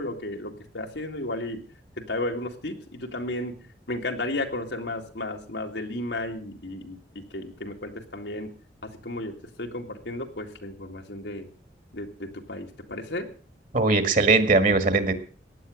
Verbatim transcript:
lo que, lo que estoy haciendo, igual y te traigo algunos tips, y tú también me encantaría conocer más, más, más de Lima y, y, y, que, y que me cuentes también, así como yo te estoy compartiendo, pues la información de, de, de tu país, ¿te parece? Uy, excelente, amigo, excelente.